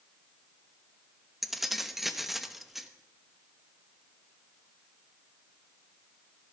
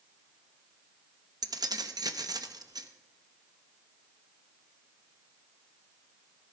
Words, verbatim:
(no speech)